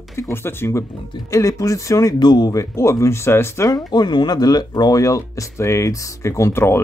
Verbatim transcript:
che costa cinque punti, e le posizioni dove o a Winchester o in una delle Royal Estates che controlla.